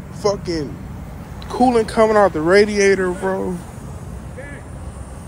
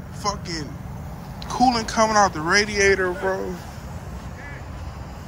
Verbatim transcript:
Fucking coolant coming out the radiator, bro.